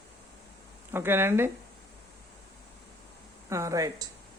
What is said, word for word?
ఓకేనండి, రైట్.